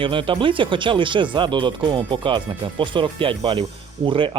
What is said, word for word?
таблиці, хоча лише за додатковими показниками. По сорок п'ять балів у реальному